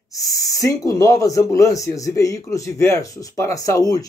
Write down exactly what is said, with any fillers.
Cinco novas ambulâncias e veículos diversos para a saúde